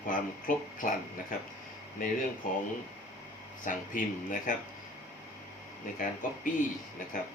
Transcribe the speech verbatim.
ความครบครันนะครับในเรื่องของสั่งพิมพ์นะครับในการ copy นะครับ